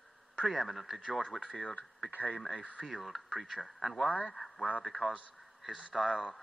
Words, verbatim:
Preeminently, George Whitefield became a field preacher. And why? Well, because his style